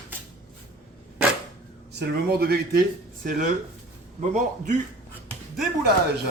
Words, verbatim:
C'est le moment de vérité, c'est le moment du démoulage.